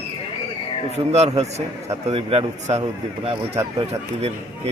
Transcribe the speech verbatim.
খুব সুন্দর হচ্ছে, ছাত্রদের বিরাট উৎসাহ উদ্দীপনা এবং ছাত্রছাত্রীদেরকে